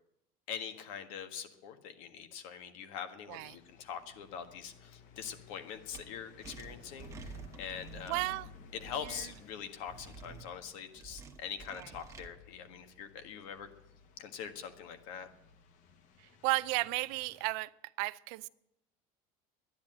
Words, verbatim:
any kind of support that you need. So, I mean, do you have anyone that you Right. can talk to about these disappointments that you're experiencing? And um, Well, it helps yeah. to really talk sometimes, honestly, just any kind of Right. talk therapy. I mean, if you're you've ever considered something like that. Well, yeah, maybe, uh, I've cons